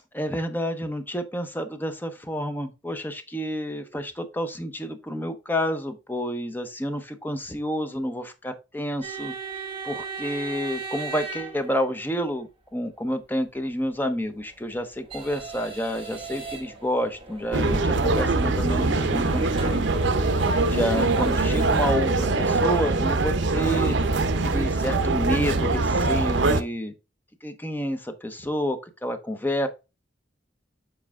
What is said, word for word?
É verdade, eu não tinha pensado dessa forma. Poxa, acho que faz total sentido para o meu caso, pois assim eu não fico ansioso, não vou ficar tenso, porque como vai quebrar o gelo, com como eu tenho aqueles meus amigos que eu já sei conversar, já já sei o que eles gostam, já a gente já conversa mais ou menos do mesmo assunto. Já quando chega uma outra pessoa, eu não vou ter esse certo medo, receio de que que quem é essa pessoa, o que que ela conversa.